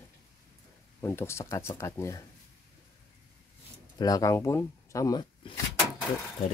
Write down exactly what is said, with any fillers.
untuk sekat-sekatnya. Belakang pun sama. Tuh, dari